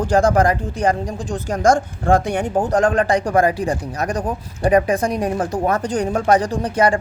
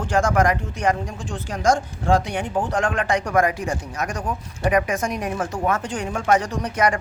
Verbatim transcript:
बहुत ज़्यादा वैरायटी होती है ऑर्गेनिज्म के जो उसके अंदर रहते हैं, यानी बहुत अलग अलग टाइप के वैरायटी रहती हैं। आगे देखो एडेप्टेशन इन एनिमल, तो वहाँ पे जो एनिमल पाए जाते हैं उनमें क्या